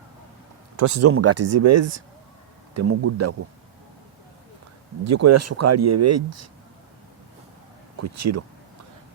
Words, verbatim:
Tosi z'omugati zibeezi temuguddako. Jiko ya sukaali ebeegi ku kiro.